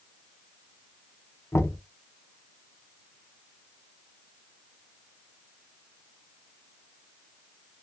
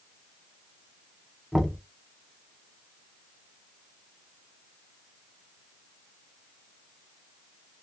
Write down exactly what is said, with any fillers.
(no speech)